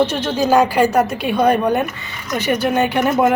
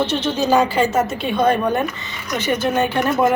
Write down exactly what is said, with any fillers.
কচু যদি না খাই তাতে কি হয় বলেন। তো সেজন্য এখানে বড়